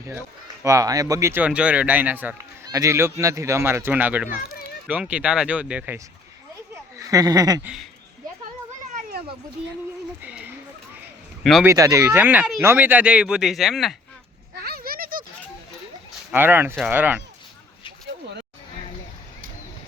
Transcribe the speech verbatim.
વાહ, અહીંયા બગીચો જોઈ રહ્યો ડાયનાસોર હજી લુપ્ત નથી તો અમારા જુનાગઢમાં. ડોંકી તારા જેવો જ દેખાય છે. નોબિતા જેવી છે એમ ને? નોબિતા જેવી બુદ્ધિ છે એમ ને? હરણ છે હરણ.